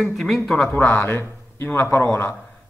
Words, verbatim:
sentimento naturale in una parola